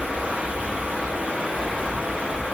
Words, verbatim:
(no speech)